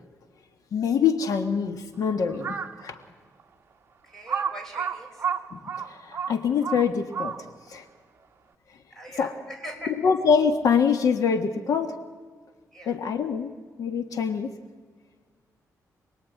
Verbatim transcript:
Maybe Chinese, Mandarin. Okay, why Chinese? I think it's very difficult. So people say Spanish is very difficult, but Yeah. I don't know. Maybe Chinese.